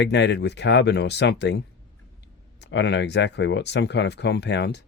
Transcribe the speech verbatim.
impregnated with carbon or something. I don't know exactly what, some kind of compound.